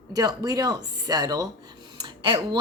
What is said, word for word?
don't we don't settle. At one